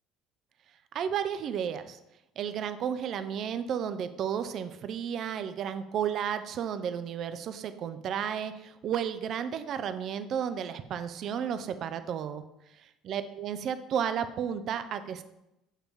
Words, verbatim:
Hay varias ideas. El gran congelamiento donde todo se enfría, el gran colapso donde el universo se contrae o el gran desgarramiento donde la expansión lo separa todo. La evidencia actual apunta a que